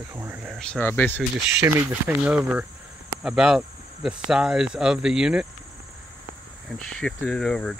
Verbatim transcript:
the corner there. So I basically just shimmied the thing over about the size of the unit and shifted it over